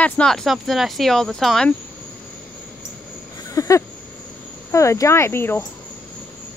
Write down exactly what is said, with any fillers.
That's not something I see all the time. Oh, a giant beetle.